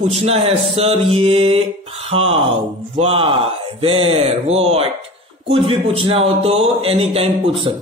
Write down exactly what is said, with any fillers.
पूछना है सर ये हाउ, वाई, वेयर, व्हाट, कुछ भी पूछना हो तो एनी टाइम पूछ सकते